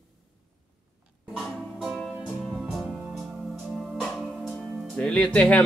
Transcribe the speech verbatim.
Det är lite hem